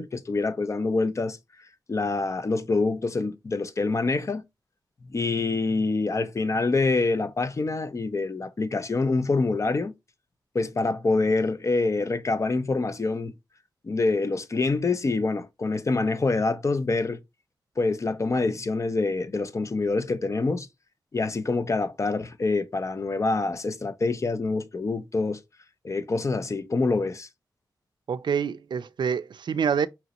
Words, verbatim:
que estuviera pues dando vueltas la, los productos el, de los que él maneja, y al final de la página y de la aplicación un formulario pues para poder eh, recabar información de los clientes y bueno, con este manejo de datos ver pues la toma de decisiones de, de los consumidores que tenemos y así como que adaptar eh, para nuevas estrategias, nuevos productos, eh, cosas así. ¿Cómo lo ves? Ok, este, sí, mira, de